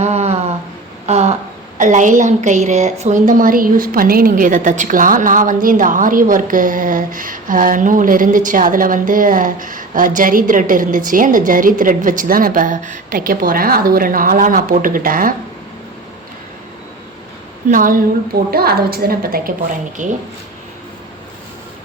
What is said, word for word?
லைலான் கயிறு, ஸோ இந்த மாதிரி யூஸ் பண்ணி நீங்கள் இதை தைச்சிக்கலாம். நான் வந்து இந்த ஆரி ஒர்க்கு நூல் இருந்துச்சு, அதில் வந்து ஜரி த்ரெட் இருந்துச்சு, அந்த ஜரி த்ரெட் வச்சு தான் நான் இப்போ தைக்க போகிறேன். அது ஒரு நாளாக நான் போட்டுக்கிட்டேன், நாலு நூல் போட்டு அதை வச்சு தான் நான் இப்போ தைக்க போகிறேன் இன்றைக்கி.